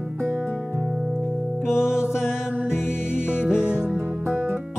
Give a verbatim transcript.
'cause I'm leaving